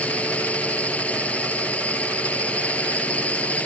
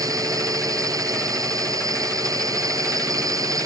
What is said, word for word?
(no speech)